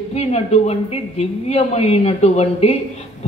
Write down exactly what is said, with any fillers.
చెప్పినటువంటి దివ్యమైనటువంటి